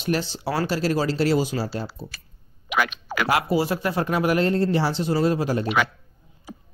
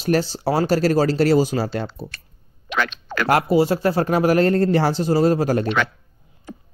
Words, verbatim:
Less on करके recording करिए, वो सुनाते हैं आपको। आपको हो सकता है फर्क ना पता लगे, लेकिन ध्यान से सुनोगे तो पता लगेगा।